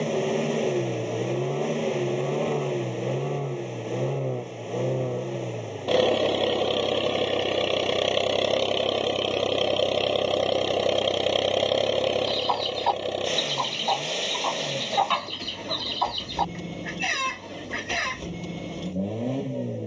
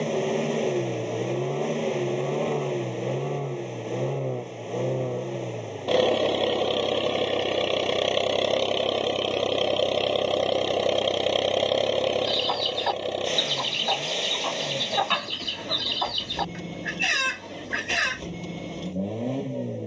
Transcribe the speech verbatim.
(no speech)